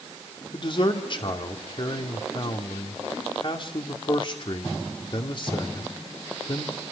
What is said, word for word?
The deserted child, carrying the cowling, passes through the first street, then the second, then the